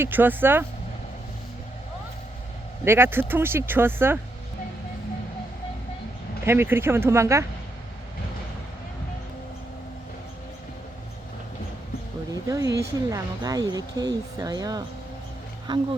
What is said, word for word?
줬어? 내가 두 통씩 줬어? 뱀이 그렇게 하면 도망가? 우리도 위실나무가 이렇게 있어요. 한국